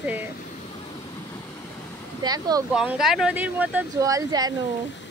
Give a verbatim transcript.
দেখো গঙ্গা নদীর মতো জল যেন।